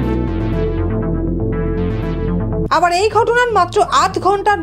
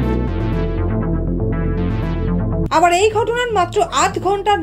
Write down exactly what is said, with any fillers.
আবার এই ঘটনার মাত্র আধ ঘন্টার